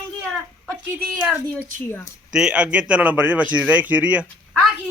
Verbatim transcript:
ਯਾਰ ਪੱਚੀ ਤੀਹ ਹਜ਼ਾਰ ਦੀ ਵੱਛੀ ਆ ਤੇ ਅੱਗੇ ਤਿੰਨ ਨੰਬਰ ਦੀ ਵੱਛੀ ਦੀ ਇਹ ਖੀਰੀ ਆ।